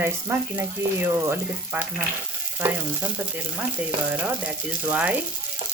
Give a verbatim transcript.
राइसमा, किनकि यो अलिकति पाक्न फ्राई हुन्छ नि त तेलमा, त्यही भएर द्याट इज वाइ